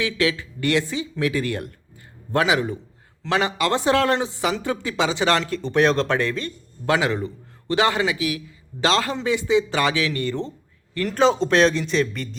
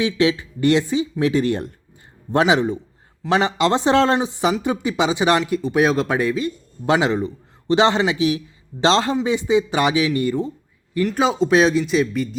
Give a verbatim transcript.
TET DSC material. వనరులు మన అవసరాలను సంతృప్తి పరచడానికి ఉపయోగపడేవి వనరులు. ఉదాహరణకి దాహం వేస్తే త్రాగే నీరు, ఇంట్లో ఉపయోగించే విద్యుత్,